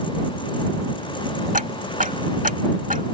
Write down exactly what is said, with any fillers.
(no speech)